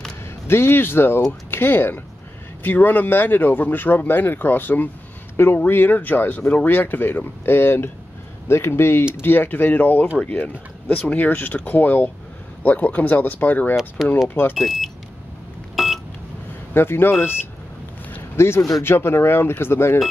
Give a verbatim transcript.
These, though, can. If you run a magnet over them, just rub a magnet across them, it'll re-energize them, it'll reactivate them, and they can be deactivated all over again. This one here is just a coil, like what comes out of the spider wraps, put in a little plastic. Now if you notice, these ones are jumping around because the magnetic